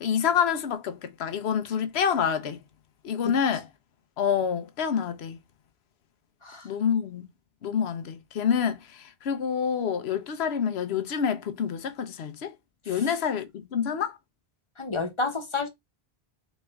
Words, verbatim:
이사 가는 수밖에 없겠다. 이건 둘이 떼어놔야 돼. 이거는, 그치. 어, 떼어놔야 돼. 너무, 너무 안 돼. 걔는, 그리고 열두 살이면, 야, 요즘에 보통 몇 살까지 살지? 열네 살 이쯤 사나? 한 열다섯 살